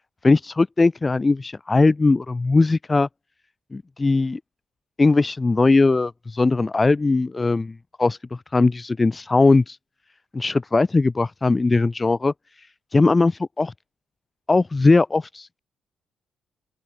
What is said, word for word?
Wenn ich zurückdenke an irgendwelche Alben oder Musiker, die irgendwelche neue besonderen Alben ähm, rausgebracht haben, die so den Sound einen Schritt weitergebracht haben in deren Genre, die haben am Anfang auch, auch sehr oft